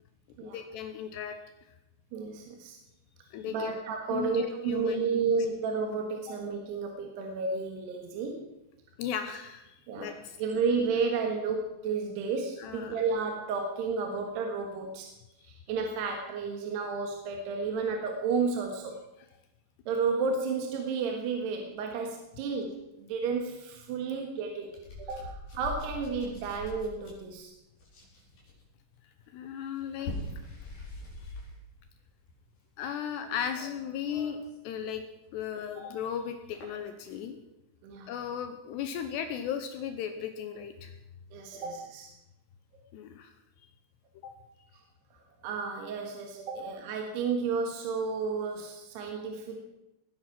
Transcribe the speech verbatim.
They can interact. Yes, yes. They can But mimic according to human beings. me, the robotics are making a people very lazy. Yeah, Yeah, that's everywhere I look these days, uh, people are talking about the robots in a factories, in a hospital, even at the homes also. The robot seems to be everywhere, but I still didn't fully get it. How can we dive into this? uh, like uh, as we uh, like uh, grow with technology, Yeah. uh, we should get used with everything, right? Yes, yes, yes. Yeah. Ah, yes, yes. Uh, I think you're so scientific